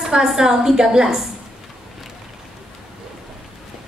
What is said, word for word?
pasal tiga belas.